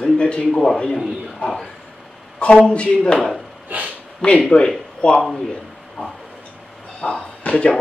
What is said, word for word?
应该听过了，因为啊，空心的人面对荒原啊啊，就讲